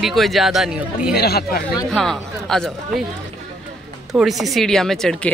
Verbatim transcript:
भी कोई ज्यादा नहीं होती है। मेरा हाथ पकड़ लो। हाँ आ जाओ भाई, थोड़ी सी सीढ़ियाँ में चढ़ के